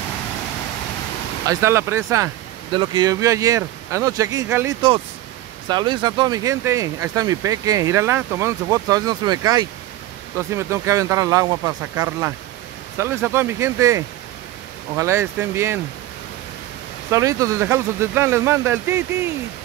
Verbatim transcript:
Ahí está la presa de lo que llovió ayer, anoche aquí en Jalitos. Saludos a toda mi gente. Ahí está mi peque, mírala, tomándose fotos, a ver si no se me cae. Entonces sí me tengo que aventar al agua para sacarla. Saludos a toda mi gente. Ojalá estén bien. Saluditos desde Jalitos, Otitlán, les manda el Titi.